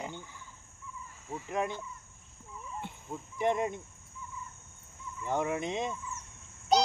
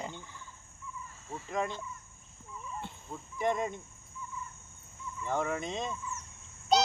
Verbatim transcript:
ಪುಟ್ಟರಾಣಿ ಪುಟ್ಟರಾಣಿ ಯಾವ ರಾಣಿ?